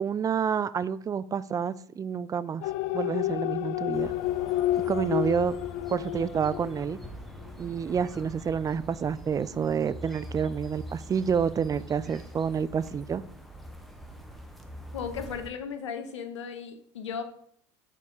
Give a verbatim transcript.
Una, algo que vos pasás y nunca más vuelves a ser la misma en tu vida. Y con mi novio, por suerte yo estaba con él. Y, y así, no sé si alguna vez pasaste eso de tener que dormir en el pasillo o tener que hacer todo en el pasillo. Oh, qué fuerte lo que me está diciendo y, y yo